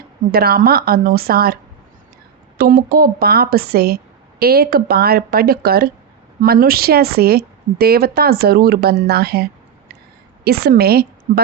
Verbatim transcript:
ग्रामानुसार तुमको बाप से एक बार पढ़कर मनुष्य से देवता ज़रूर बनना है। इसमें